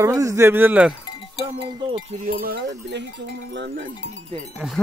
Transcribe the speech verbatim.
izleyebilirler. İstanbul'da oturuyorlar. Bile hiç umurlarından değil.